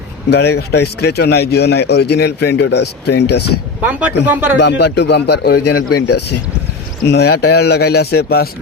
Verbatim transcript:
গাড়ি একটা স্ক্র্যাচও নাই, জিও নাই, অরিজিনাল প্রিন্টটা প্রিন্ট আছে, bumper to bumper bumper to bumper original print আছে। নয়া টায়ার লাগাইলে আছে, পাঁচ